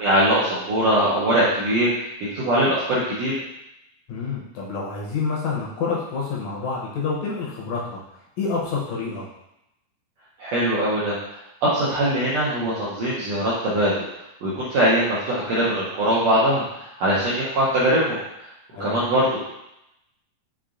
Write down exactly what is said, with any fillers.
يعلّقوا سبورة أو ورق كبير يكتبوا عليه الأفكار الجديدة. إمم، طب لو عايزين مثلًا القرى تتواصل مع بعض كده وتنقل خبراتها، إيه أبسط طريقة؟ حلو أوي ده. أبسط حل هنا هو تنظيم زيارات تبادل، ويكون في أيام مفتوحة كده بين القرى وبعضها علشان يحكوا عن تجاربهم، حلو. وكمان برضه